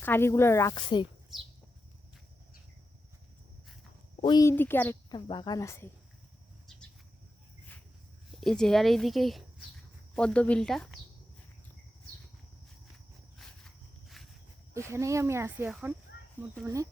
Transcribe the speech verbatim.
কারিগুলো রাখছে। ওই দিকে আরেকটা বাগান আছে, এই যে, আর এইদিকে পদ্মবিলটা। এখানেই আমি আছি এখন বর্তমানে।